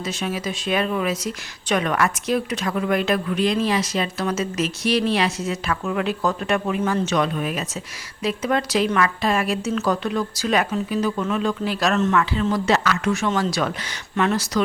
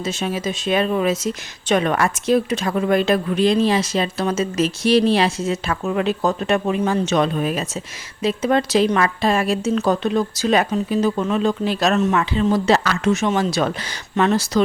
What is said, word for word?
তোমাদের সঙ্গে তো শেয়ার করেছি। চলো আজকেও একটু ঠাকুরবাড়িটা ঘুরিয়ে নিয়ে আসি আর তোমাদের দেখিয়ে নিয়ে আসি যে ঠাকুরবাড়ি কতটা পরিমাণ জল হয়ে গেছে। দেখতে পাচ্ছ এই মাঠটায় আগের দিন কত লোক ছিল, এখন কিন্তু কোনো লোক নেই, কারণ মাঠের মধ্যে আঁঠু সমান জল। মানুষ